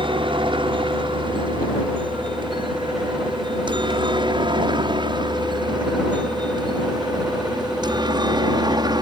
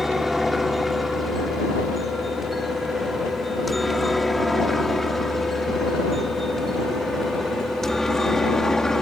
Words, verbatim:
(no speech)